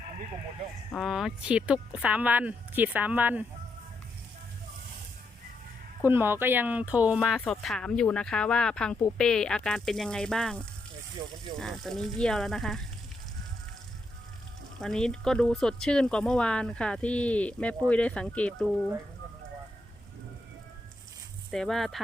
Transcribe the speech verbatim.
อันนี้ก็หมดแล้วอ๋อฉีดทุกสามวันฉีดสามวันคุณหมอก็ยังโทรมาสอบถามอยู่นะคะว่าพังปูเป้อาการเป็นยังไงบ้างอ่าตอนนี้เยี่ยวแล้วนะคะวันนี้ก็ดูสดชื่นกว่าเมื่อวานค่ะที่แม่ปุ้ยได้สังเกตดูแต่ว่า